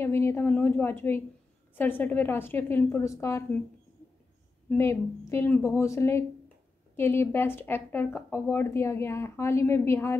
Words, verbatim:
अभिनेता मनोज वाजपेयी सड़सठवें राष्ट्रीय फिल्म पुरस्कार में फिल्म भोंसले के लिए बेस्ट एक्टर का अवार्ड दिया गया है। हाल ही में बिहार